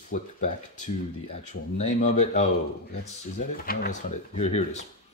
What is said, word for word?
flick back to the actual name of it. Oh, that's, is that it? No, that's not it. Here, here it is.